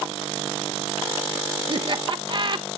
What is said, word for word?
(no speech)